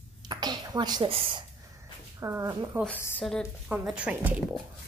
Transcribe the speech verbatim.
Okay, watch this. Um, I'll set it on the train table.